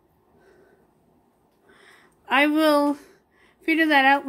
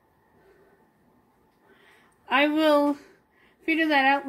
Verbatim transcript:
I will figure that out